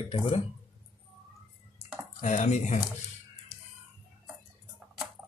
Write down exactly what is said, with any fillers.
একটা করে আমি হ্যাঁ